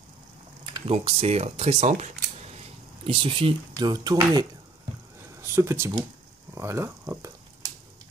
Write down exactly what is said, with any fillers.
Donc c'est très simple. Il suffit de tourner ce petit bout. Voilà, hop.